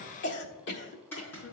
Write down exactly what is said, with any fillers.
(no speech)